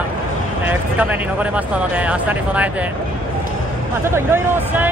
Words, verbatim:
えー、ふつかめに残れましたので、明日に備えて、まあ、ちょっといろいろ試合